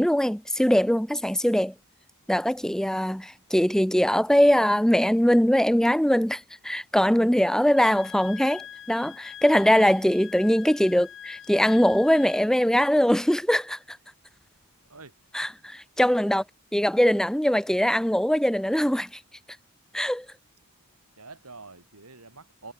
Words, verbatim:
Đúng luôn em, siêu đẹp luôn, khách sạn siêu đẹp. Đợt có chị ờ, chị thì chị ở với ờ, mẹ anh Minh với em gái anh Minh, còn anh Minh thì ở với ba một phòng khác đó. Cái thành ra là chị tự nhiên cái chị được chị ăn ngủ với mẹ với em gái anh luôn. Ôi, Trong lần đầu chị gặp gia đình ảnh nhưng mà chị đã ăn ngủ với gia đình ảnh luôn. chết rồi, chị ấy ra mắt. Ủa,